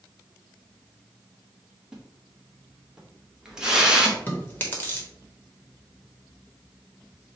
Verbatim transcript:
(no speech)